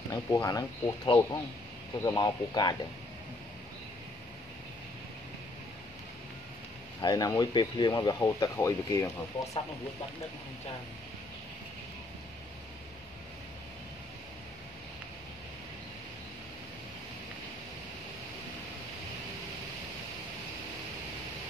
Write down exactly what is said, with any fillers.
นังปูหานังปูโถดมั้งก็จะมาปูกาจ้ะให้นำไว้เปรี้ยงมาแบบเขาตะเขาอีกทีกันครับพอซักมันวุ้นบั้นเด็กมันจาง